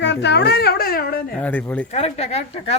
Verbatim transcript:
അടിപൊളി.